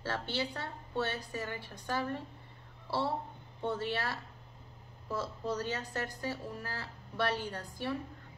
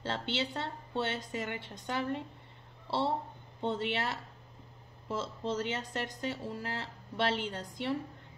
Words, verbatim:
La pieza puede ser rechazable o podría, po- podría hacerse una validación